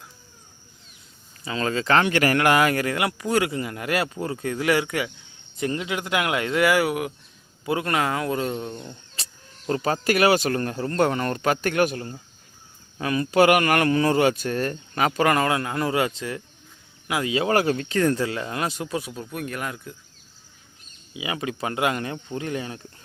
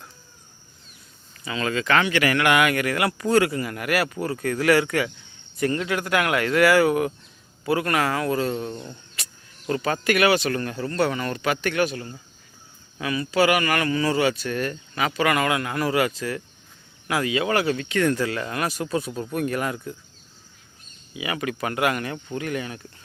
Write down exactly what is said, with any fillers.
நான் உங்களுக்கு காமிக்கிறேன் என்னடாங்கிற. இதெல்லாம் பூ இருக்குங்க, நிறையா பூ இருக்குது. இதில் இருக்குது. செங்கிட்டு எடுத்துட்டாங்களா? இதில் பொறுக்குனா ஒரு ஒரு பத்து கிலோவா சொல்லுங்கள், ரொம்ப வேணாம், ஒரு பத்து கிலோ சொல்லுங்கள். முப்பது ரூபானால முந்நூறுரூவா ஆச்சு, நாற்பது ரூபானா கூட நானூறுரூவா ஆச்சு. ஆனால் அது எவ்வளோக்கு விற்கிதுன்னு தெரில. அதெல்லாம் சூப்பர் சூப்பர் பூ இங்கெல்லாம் இருக்குது. ஏன் இப்படி பண்ணுறாங்கன்னே புரியல எனக்கு.